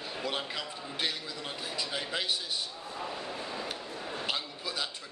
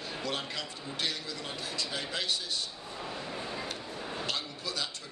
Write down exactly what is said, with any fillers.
what I'm comfortable dealing with on a day-to-day basis. I will put that to a